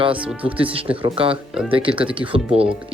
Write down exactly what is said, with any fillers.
У двохтисячних роках декілька таких футболок.